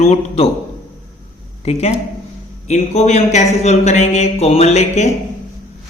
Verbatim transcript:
Root दो, ठीक है। इनको भी हम कैसे सोल्व करेंगे, कॉमन लेके